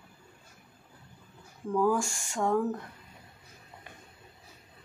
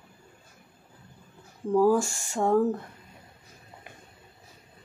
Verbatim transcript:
Massang